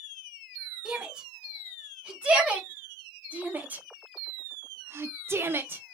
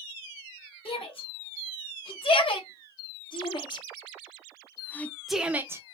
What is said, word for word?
Damn it! Damn it! Damn it! Damn it!